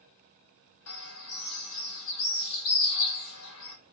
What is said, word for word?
(no speech)